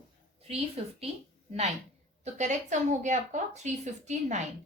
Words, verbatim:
Three fifty nine. तो correct सम हो गया आपका थ्री फिफ्टी नाइन।